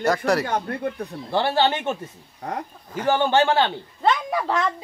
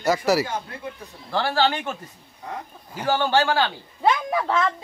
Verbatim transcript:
এক তারিখ আপনি করতেছেন, ধরেন যে আমিই করতেছি। হ্যাঁ, হিরো আলম ভাই মানে আমি।